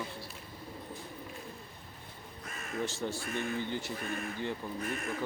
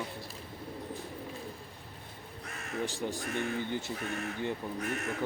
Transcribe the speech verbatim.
Arkadaşlar size bir video çekelim, video yapalım dedik. Bakalım.